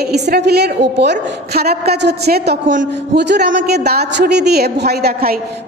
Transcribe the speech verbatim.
ইসরাফিলের উপর খারাপ কাজ হচ্ছে, তখন হুজুর আমাকে দা ছুরি দিয়ে ভয় দেখায়।